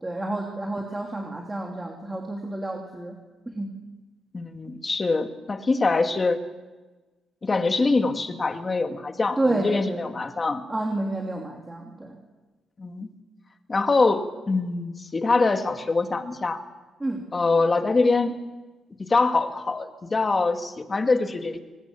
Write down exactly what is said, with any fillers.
对，然后然后浇上麻酱这样子，还有特殊的料汁。嗯，是，那听起来是，你感觉是另一种吃法，因为有麻酱，我们这边是没有麻酱啊，你们那边没有麻酱，对，嗯，然后嗯，其他的小吃我想一下，嗯，呃，老家这边比较好好比较喜欢的就是这